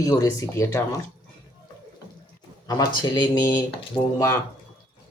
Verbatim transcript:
প্রিয় রেসিপি এটা আমার আমার ছেলে মেয়ে বৌমা